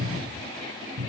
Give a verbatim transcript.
(no speech)